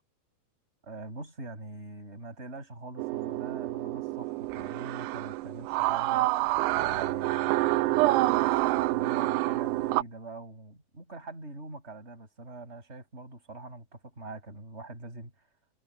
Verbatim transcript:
آه، بص يعني ما تقلقش خالص ان ده ان ده الصح فعليا، انت ما بتعملش حاجه آه، تجرب حاجه جديده بقى، وممكن حد يلومك على ده، بس انا انا شايف برضو بصراحه، انا متفق معاك ان الواحد لازم